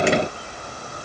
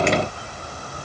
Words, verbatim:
(no speech)